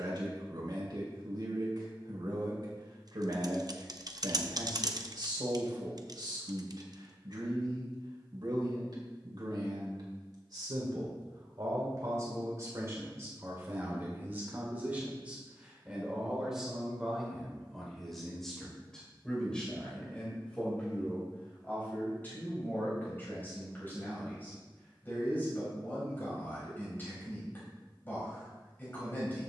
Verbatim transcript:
Tragic, romantic, lyric, heroic, dramatic, fantastic, soulful, sweet, dreamy, brilliant, grand, simple. All possible expressions are found in his compositions, and all are sung by him on his instrument. Rubinstein and von Bülow offer two more contrasting personalities. There is but one God in technique, Bach, and Clementi